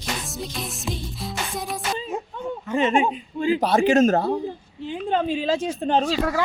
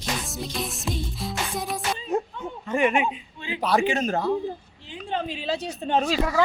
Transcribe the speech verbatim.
Park ఏడుందిరా? ఏంద్రా మీరు ఇలా చేస్తున్నారు? ఇక్కడ